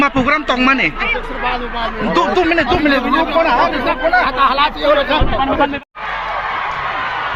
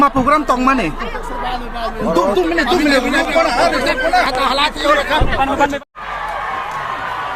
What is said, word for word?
Ma program tong mana? Tu tu minit tu minit. Kau nak? Kau nak?